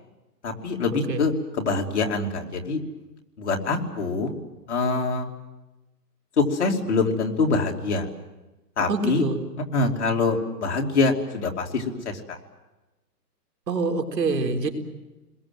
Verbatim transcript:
Tapi lebih Oke. ke kebahagiaan, Kak. Jadi buat aku, eee, sukses belum tentu bahagia, Oh tapi gitu? heeh, kalau bahagia sudah pasti sukses, Kak. Oh oke, jadi